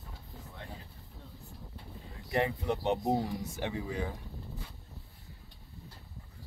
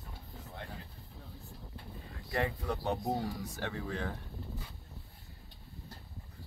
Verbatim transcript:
Gang full of baboons everywhere.